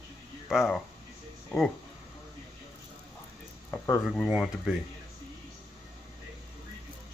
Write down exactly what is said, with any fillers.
Bow. Ooh. How perfect we want it to be.